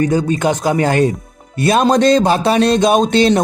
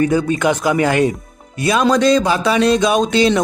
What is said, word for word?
विविध विकास कामे आहेत। यामध्ये भाताणे गाव ते